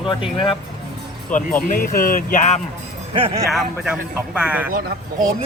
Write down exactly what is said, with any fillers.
ตัวจริงนะครับส่วนผมนี่คือยามยามประจำสองบาร์ผม